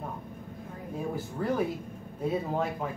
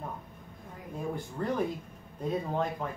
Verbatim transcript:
No. Right. It was really, they didn't like my